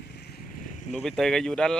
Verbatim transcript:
หนูไปเตยก็อยู่ด้าน